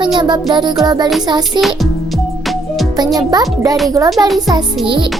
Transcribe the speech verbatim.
Penyebab dari globalisasi. Penyebab dari globalisasi